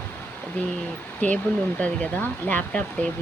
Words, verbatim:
ఇది టేబుల్ ఉంటుంది కదా, ల్యాప్టాప్ టేబుల్